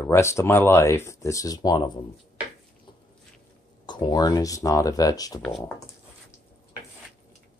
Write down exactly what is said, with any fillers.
the rest of my life, this is one of them. Corn is not a vegetable.